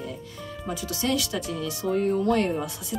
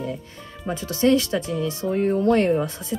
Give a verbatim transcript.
まあちょっと選手たちにそういう思いはさせ